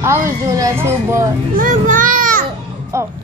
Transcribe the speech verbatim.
I was doing that too, but... Oh.